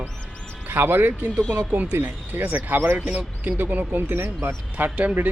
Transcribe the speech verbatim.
খাবারের কিন্তু কোনো কমতি নাই, ঠিক আছে, খাবারের কিন্তু কিন্তু কোনো কমতি নেই। But third time breeding